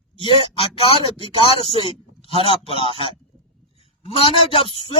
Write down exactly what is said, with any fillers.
ये आकार विकार से भरा पड़ा है। मानव जब